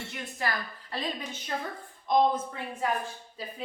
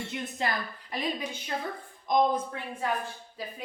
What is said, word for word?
juice down. A little bit of sugar always brings out the flavor.